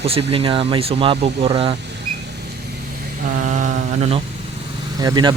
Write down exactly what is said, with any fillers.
posible nga may sumabog or uh, uh, ano no, kaya binaba